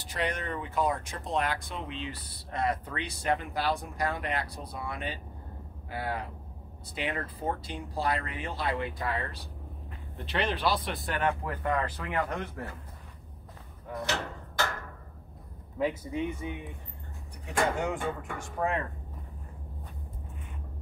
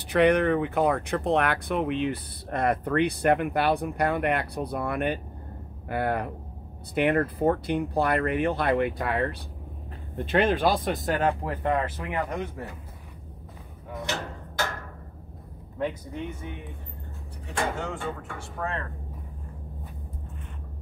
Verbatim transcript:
Trailer we call our triple axle. We use uh, three seven thousand pound axles on it, uh, standard fourteen ply radial highway tires. The trailer is also set up with our swing out hose boom. Um, makes it easy to get that hose over to the sprayer.